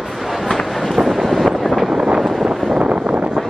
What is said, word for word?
(no speech)